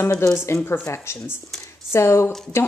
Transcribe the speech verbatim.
some of those imperfections. So don't